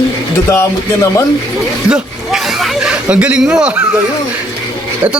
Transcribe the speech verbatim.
Dadamot niya naman. Lah, ang galing mo ah. Ito